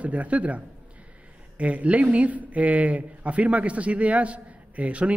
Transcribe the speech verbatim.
etcétera, etcétera. Eh, Leibniz eh, afirma que estas ideas eh, son